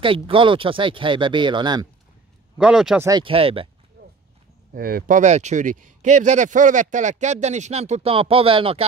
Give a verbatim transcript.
Egy galocsasz egy helybe, Béla, nem? Galocsasz egy helybe. Pavel Csőri. Képzeld, fölvettelek kedden, és nem tudtam a Pavelnak